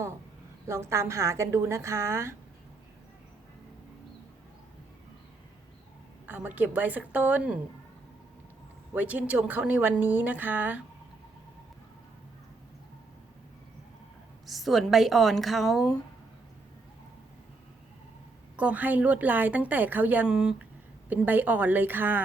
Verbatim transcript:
ลองตามหากันดูนะคะเอามาเก็บไว้สักต้นไว้ชื่นชมเขาในวันนี้นะคะส่วนใบอ่อนเขาก็ให้ลวดลายตั้งแต่เขายังเป็นใบอ่อนเลยค่ะ